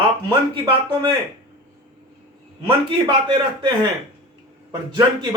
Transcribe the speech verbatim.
आप मन की बातों में मन की ही बातें रखते हैं, पर जन की